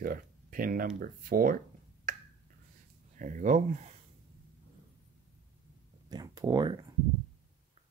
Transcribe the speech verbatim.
your pin number four. There you go. Then four.